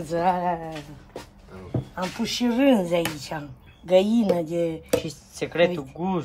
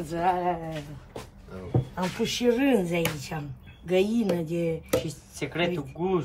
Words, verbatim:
Am pus și rânzi aici, găină de... Și secretul gust.